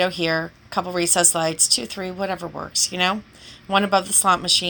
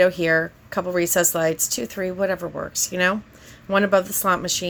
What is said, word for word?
here, a couple recessed lights, two, three, whatever works, you know? One above the slot machine.